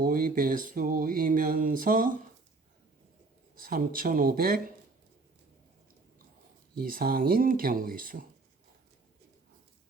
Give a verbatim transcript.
오의 배수이면서 삼천오백 이상인 경우의 수.